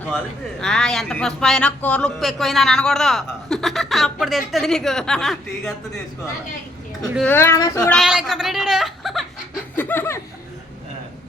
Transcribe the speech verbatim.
ఎంత పసుపు అయినా కూరలు ఉప్పు ఎక్కువైందని అనకూడదు, అప్పుడు తెలుస్తుంది నీకు. ఇప్పుడు ఆమె చూడాలి కదా